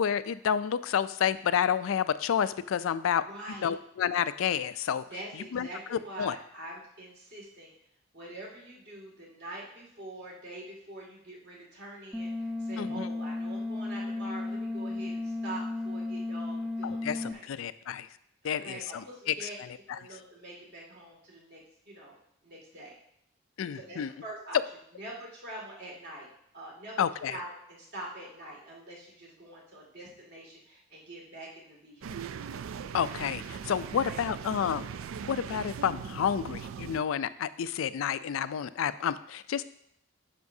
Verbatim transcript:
where it don't look so safe, but I don't have a choice because I'm 'bout, you know, to Right. run out of gas, so you That's make a exactly good point. why I'm insisting whatever you do the night before, day before you get ready to turn in, say, Mhm. "Oh, I know I'm going out tomorrow. Let me go ahead and stop before it get dark and fill Oh, up the that's some tank." good advice. That Okay, is or some put some gas excellent in it advice. enough to make it back home to the next, you know, next day. So that's the Mhm. first So option. Never travel at night. Uh, never get okay. out and stop at night unless you're just going to a destination and getting back in the vehicle. Okay. So what about, um, what about if I'm hungry, you know, and I it's at night and I wanna I I'm just